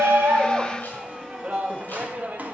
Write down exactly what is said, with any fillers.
Bravo,